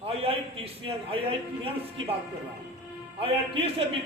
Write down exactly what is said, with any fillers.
I I T C I I T की बात कर रहा हूँ। आई आई टी से भी